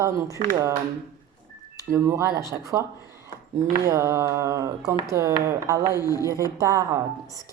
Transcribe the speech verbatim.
Pas non plus euh, le moral à chaque fois, mais euh, quand euh, Allah il, il répare ce